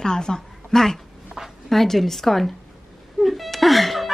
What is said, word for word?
casa. Vai, vai Giulio, scolla.